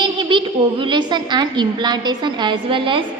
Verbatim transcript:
inhibit ovulation and implantation as well as